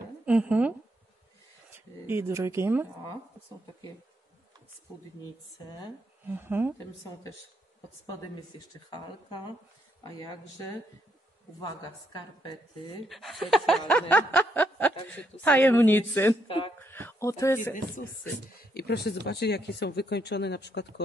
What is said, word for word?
Mhm. I drugim. O, to są takie spódnice. Mhm. Tym są też, pod spodem jest jeszcze halka, a jakże, uwaga, skarpety specjalne. Także tu tajemnicy. Są, tak, o, to jest... I proszę zobaczyć, jakie są wykończone na przykład